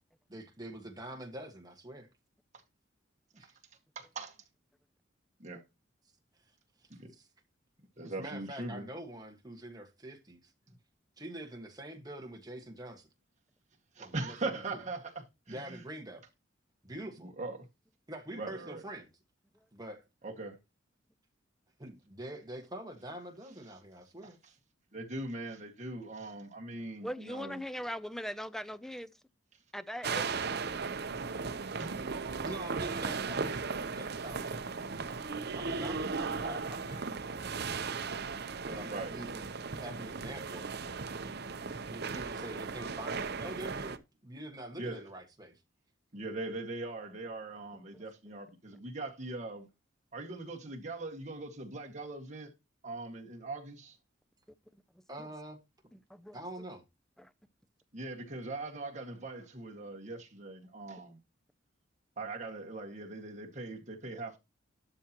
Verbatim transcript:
They they was a dime a dozen, I swear. Yeah. As a matter of fact, true. I know one who's in her fifties. She lives in the same building with Jason Johnson. Down in Greenbelt. Beautiful. Oh. Now, we're right, personal right. friends, but okay. They they come a dime a dozen out here, I swear. They do, man. They do. Um, I mean, well, you um, want to hang around women that don't got no kids at that age? You're just not looking yeah. in the right space. Yeah, they, they they are. They are. Um, they definitely are, because we got the. Uh, are you going to go to the gala? You going to go to the Black Gala event? Um, in, in August. Uh, I don't know. Yeah, because I know I got invited to it uh, yesterday. Um, I, I got to like yeah they they they pay they pay half